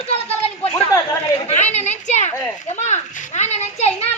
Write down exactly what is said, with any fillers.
நான் நினைச்சேன் ஏமா நான் நினைச்சேன் என்ன